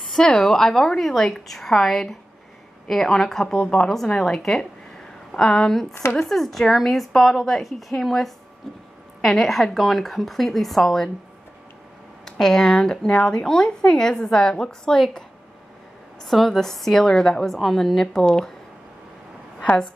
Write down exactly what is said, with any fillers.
So I've already like tried it on a couple of bottles and I like it. Um, so this is Jeremy's bottle that he came with, and it had gone completely solid. And now the only thing is, is that it looks like some of the sealer that was on the nipple has